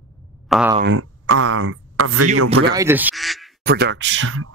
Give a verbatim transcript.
Um, um, a video produ production.